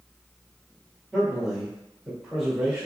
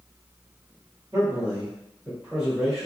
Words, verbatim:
Thirdly, the preservation